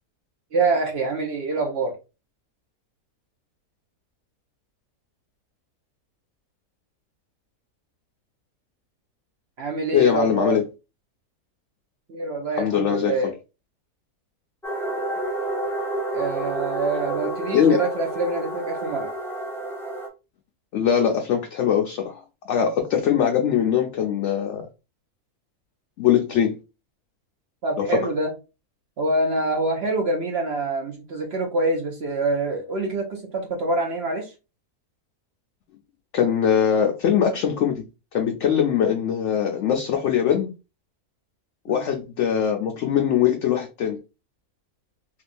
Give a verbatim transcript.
يا اخي، عامل ايه ايه الاخبار؟ عامل ايه ايه يا معلم، عامل الاخبار؟ ايه؟ خير والله، الحمد لله، الحمد أنا زي لله. الفل. آه ما قلتليش ايه رايك ايه؟ في الافلام اللي انا اديتك اخر مره؟ لا لا، افلام كانت حلوه قوي الصراحه. ع- اكتر فيلم عجبني منهم كان بوليت ترين، طب لو حلو فاكره. ده. هو انا هو حلو جميل، انا مش متذكره كويس، بس آه قول لي كده القصه بتاعته كانت عباره عن ايه، معلش. كان آه، فيلم اكشن كوميدي، كان بيتكلم ان آه، الناس راحوا اليابان. واحد آه، مطلوب منه يقتل واحد تاني.